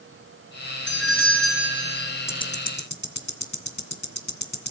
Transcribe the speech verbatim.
(no speech)